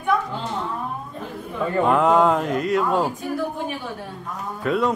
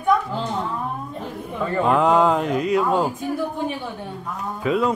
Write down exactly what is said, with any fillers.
아, 이게 뭐 진도꾼이거든. 별로